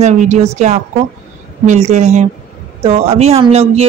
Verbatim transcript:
Videos के आपको मिलते रहें। तो अभी हम लोग ये